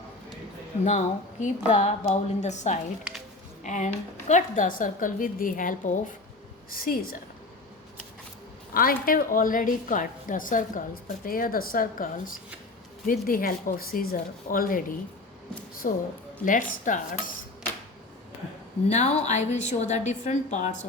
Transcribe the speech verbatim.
Now keep the bowl in the side and cut the circle with the help of scissor. I have already cut the circles, prepare the circles with the help of scissor already. So let's start. Now I will show the different parts